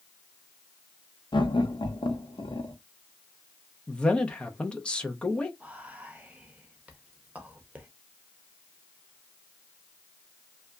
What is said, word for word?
Then it happened circa wing. Wide open.